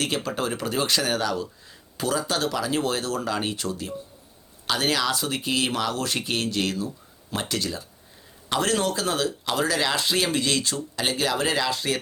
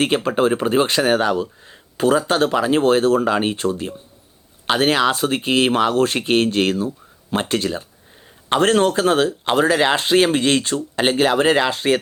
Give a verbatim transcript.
പ്പെട്ട ഒരു പ്രതിപക്ഷ നേതാവ് പുറത്തത് പറഞ്ഞു പോയതുകൊണ്ടാണ് ഈ ചോദ്യം. അതിനെ ആസ്വദിക്കുകയും ആഘോഷിക്കുകയും ചെയ്യുന്നു മറ്റു ചിലർ. അവർ നോക്കുന്നത് അവരുടെ രാഷ്ട്രീയം വിജയിച്ചു, അല്ലെങ്കിൽ അവരെ രാഷ്ട്രീയ